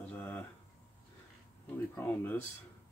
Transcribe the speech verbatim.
But uh, the only problem is